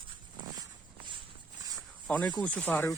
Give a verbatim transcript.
অনেক উঁচু পাহাড়ে